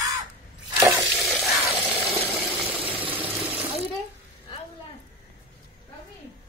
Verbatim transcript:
(no speech)